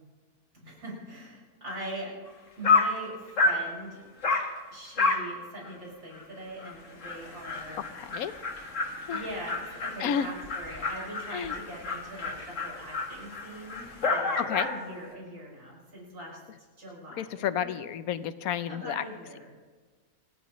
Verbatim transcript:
I, my friend, she sent me this thing today, and they are... Okay. Yeah, okay, after, I've been trying to get into the whole acting scene for Okay. a year, a year now, since last July. Okay, so for about a year, you've been get, trying to get into the About a acting scene. year.